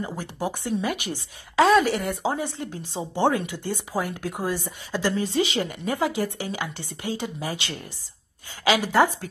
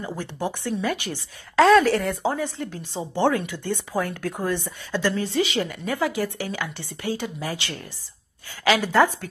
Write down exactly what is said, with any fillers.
with boxing matches, and it has honestly been so boring to this point because the musician never gets any anticipated matches. And that's